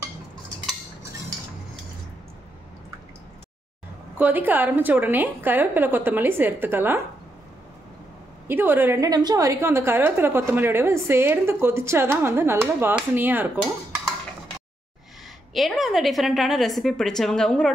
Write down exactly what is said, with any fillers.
கொதிக்க ஆரம்பிச்ச உடனே கருவேப்பிலை கொத்தமல்லி சேர்த்துக்கலாம். இது ஒரு ரெண்டு நிமிஷம் வரைக்கும் அந்த கருவேப்பிலை கொத்தமல்லியோட சேர்ந்து கொதிச்சாதான் வந்து நல்ல வாசனையா இருக்கும். என்னோட அந்த டிஃபரெண்டான ரெசிபி பிடிச்சவங்க உங்களோட